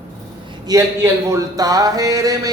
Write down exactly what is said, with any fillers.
Y el, y el voltaje R M